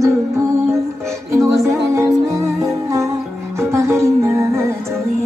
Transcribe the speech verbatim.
debout, une roselle à la main, apparaît l'inattendue.